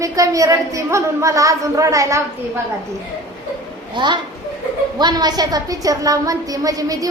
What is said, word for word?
मी कमी रडती म्हणून मला अजून रडायला लावती बघा ती. हा वनवाशाचा पिक्चर लाव म्हणती म्हणजे मी